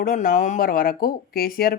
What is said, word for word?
ఇప్పుడు నవంబర్ వరకు కేసీఆర్